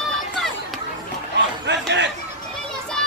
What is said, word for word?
Let's get it!